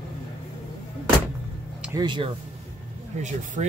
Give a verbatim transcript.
Here's your, here's your fridge.